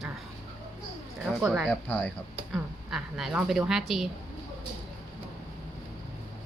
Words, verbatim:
อ่ะแล้วกดอะไรแอปถ่ายครับอ่าอ่ะไหนลองไปดู ห้าจี